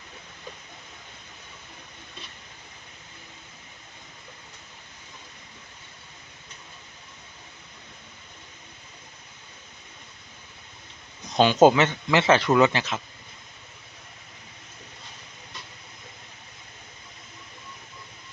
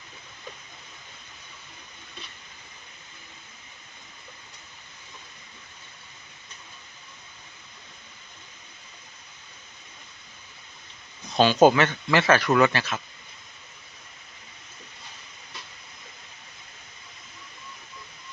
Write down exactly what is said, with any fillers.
ของผมไม่ไม่ใส่ชูรสนะครับ